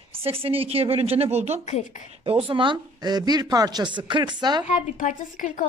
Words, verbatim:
sekseni ikiye bölünce ne buldun? kırk. E o zaman e, bir parçası kırk ise her bir parçası kırk